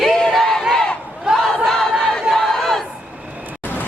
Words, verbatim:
İreli kazanacağız.